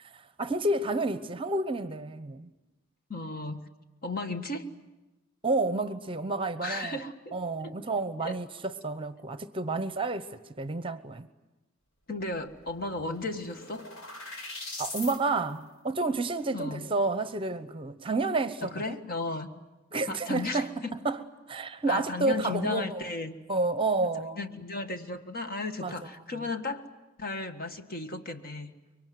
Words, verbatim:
아, 김치 당연히 있지. 한국인인데. 어, 엄마 김치? 어, 엄마 김치. 엄마가 이번에, 어, 엄청 많이 주셨어. 그래갖고, 아직도 많이 쌓여있어. 집에, 냉장고에. 근데 엄마가 언제 주셨어? 아, 엄마가, 어, 좀 주신 지 좀 어. 됐어. 사실은, 그, 작년에 아, 그래? 주셨거든? 어. 아, 작년에, 근데 아, 아직도 작년 다 못 김장할 먹어. 때, 어, 어, 작년 김장할 때 주셨구나. 아유, 좋다. 맞아. 그러면은 딱 잘 맛있게 익었겠네.